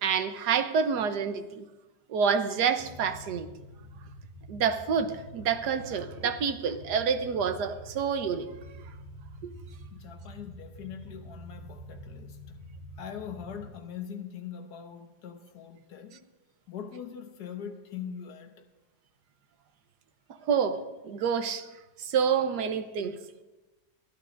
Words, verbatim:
and hypermodernity was just fascinating. The food, the culture, the people, everything was uh, so unique. Japan is definitely on my bucket list. I have heard amazing thing about the food there. What was your favorite thing you ate? Oh gosh, so many things.